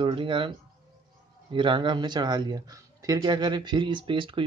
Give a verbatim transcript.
Soldering iron ये रंग हमने चढ़ा लिया। फिर क्या करें, फिर इस पेस्ट को